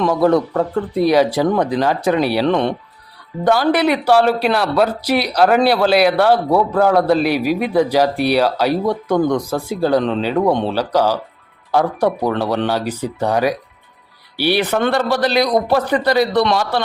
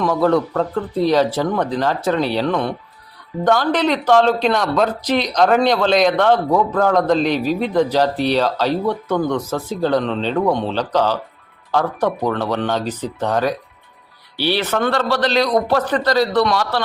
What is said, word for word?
ಮಗಳು ಪ್ರಕೃತಿಯ ಜನ್ಮ ದಿನಾಚರಣೆಯನ್ನು ದಾಂಡೇಲಿ ತಾಲೂಕಿನ ಬರ್ಚಿ ಅರಣ್ಯ ವಲಯದ ಗೋಬ್ರಾಳದಲ್ಲಿ ವಿವಿಧ ಜಾತಿಯ ಐವತ್ತೊಂದು ಸಸಿಗಳನ್ನು ನೆಡುವ ಮೂಲಕ ಅರ್ಥಪೂರ್ಣವನ್ನಾಗಿಸಿದ್ದಾರೆ. ಈ ಸಂದರ್ಭದಲ್ಲಿ ಉಪಸ್ಥಿತರಿದ್ದು ಮಾತನಾಡಿ